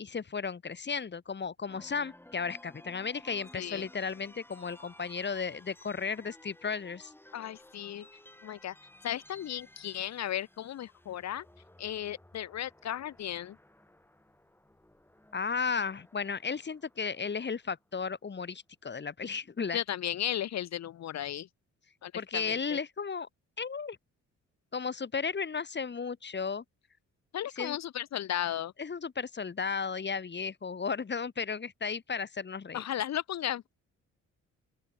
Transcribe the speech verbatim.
y se fueron creciendo, como, como Sam, que ahora es Capitán América y empezó sí. literalmente como el compañero de, de correr de Steve Rogers. Ay, sí. Oh my God. ¿Sabes también quién? A ver cómo mejora. Eh, The Red Guardian. Ah, bueno, él siento que él es el factor humorístico de la película. Yo también, él es el del humor ahí. Porque él es como... Eh, como superhéroe no hace mucho. Él es sí, como un super soldado. Es un super soldado, ya viejo, gordo, pero que está ahí para hacernos reír. Ojalá lo pongan